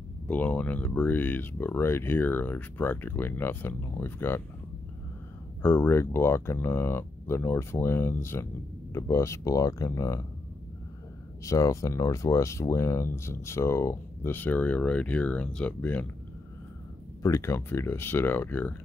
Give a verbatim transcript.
blowing in the breeze, but right here there's practically nothing. We've got her rig blocking uh, the north winds, and the bus blocking the south and northwest winds, and so this area right here ends up being pretty comfy to sit out here.